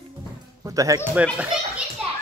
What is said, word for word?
What the heck, Liv?